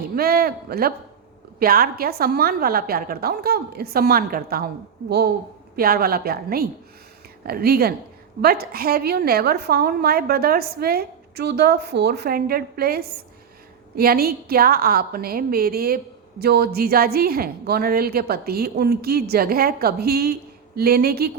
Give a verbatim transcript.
मैं मतलब प्यार क्या, सम्मान वाला प्यार करता हूँ, उनका सम्मान करता हूँ, वो प्यार वाला प्यार नहीं। Regan, but have you never found my brothers way to the four फेंडेड place, यानी क्या आपने मेरे जो जीजाजी हैं गोनेरिल के पति, उनकी जगह कभी लेने की